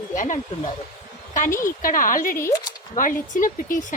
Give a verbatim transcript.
అని అంటున్నారు. కానీ ఇక్కడ ఆల్రెడీ వాళ్ళు ఇచ్చిన పిటిషన్